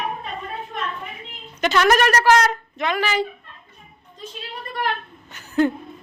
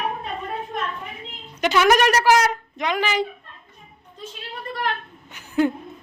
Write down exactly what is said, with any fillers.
তো ঠান্ডা জলটা কর, জল নাই তুই সিঁড়ির মধ্যে কর।